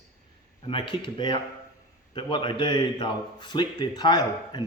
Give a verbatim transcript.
and they kick about, but what they do, they'll flick their tail and